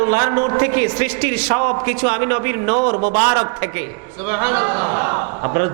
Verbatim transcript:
আল্লাহর নূর থেকে, সৃষ্টির সব কিছু আমি নবীর নূর মুবারক থেকে। সুবহানাল্লাহ। আপনারা